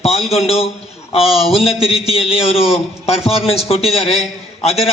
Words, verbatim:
ಪಾಲ್ಗೊಂಡು ಉನ್ನತ ರೀತಿಯಲ್ಲಿ ಅವರು ಪರ್ಫಾರ್ಮೆನ್ಸ್ ಕೊಟ್ಟಿದ್ದಾರೆ. ಅದರ